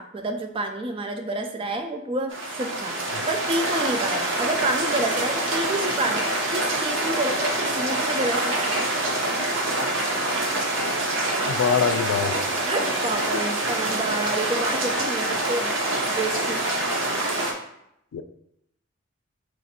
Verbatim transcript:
मतलब जो पानी हमारा जो बरस रहा है वो पूरा सूख रहा है पर पी तो नहीं रहा है। अगर पानी बरस रहा है तो पी भी नहीं पा रहा है, पी भी बरस रहा है तो मुँह से बरस रहा है। बाढ़ आ गई, बाढ़